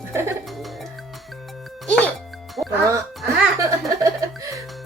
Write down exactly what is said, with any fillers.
이. 어. 아.